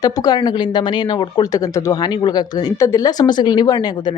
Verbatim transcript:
ತಪ್ಪು ಕಾರಣಗಳಿಂದ ಮನೆಯನ್ನು ಒಡ್ಕೊಳ್ತಕ್ಕಂಥದ್ದು, ಹಾನಿಗೊಳಗಾಗ್ತದೆ, ಇಂಥದ್ದೆಲ್ಲ ಸಮಸ್ಯೆಗಳು ನಿವಾರಣೆ ಆಗೋದನ್ನು